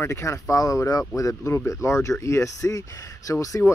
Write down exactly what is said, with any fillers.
to kind of follow it up with a little bit larger E S C. So we'll see what